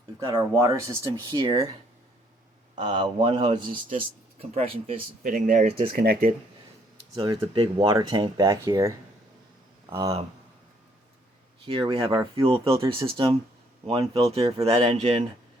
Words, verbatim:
we've got our water system here. Uh, one hose is just compression fitting there is disconnected. So there's the big water tank back here. Um, here we have our fuel filter system. One filter for that engine,